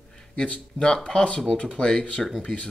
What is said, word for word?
it's not possible to play certain pieces